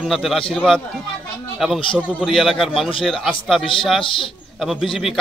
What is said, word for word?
জগন্নাথের আশীর্বাদ এবং সর্বোপরি এলাকার মানুষের আস্থা বিশ্বাস এবং বিজেপি